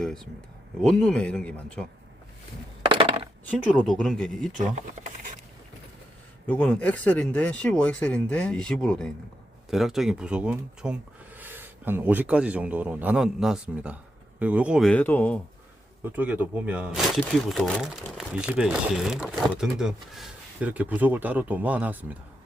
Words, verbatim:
되어 있습니다. 원룸에 이런 게 많죠. 신주로도 그런 게 있죠. 요거는 엑셀인데 십오 엑셀인데 이십으로 되어 있는 거. 대략적인 부속은 총 한 오십 가지 정도로 나눠 놨습니다. 그리고 요거 외에도 이쪽에도 보면 지피 부속 이십에 이십 뭐 등등 이렇게 부속을 따로 또 모아 놨습니다.